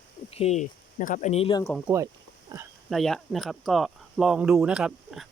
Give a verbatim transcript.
โอเคนะครับอันนี้เรื่องของกล้วยระยะนะครับก็ลองดูนะครับ